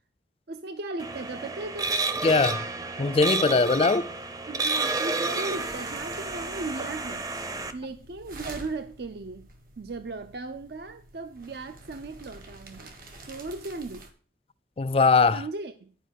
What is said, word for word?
उसमें क्या लिखता था पता है? क्या? मुझे नहीं पता, बताओ। लेकिन जरूरत के लिए, जब लौटाऊंगा तब ब्याज समेत लौटाऊंगा। चोर चंदू। वाह, समझे?